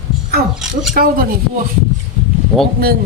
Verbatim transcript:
เอ้ารถเก่าตัวนี้พวกหกหนึ่ง